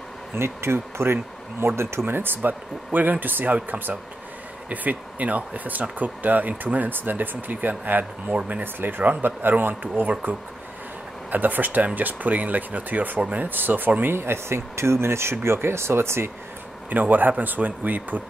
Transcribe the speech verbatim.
need to put in more than two minutes, but we're going to see how it comes out. If it, you know, if it's not cooked uh, in two minutes, then definitely you can add more minutes later on, but I don't want to overcook at the first time, just putting in like, you know, three or four minutes. So for me, I think two minutes should be okay. So let's see, you know, what happens when we put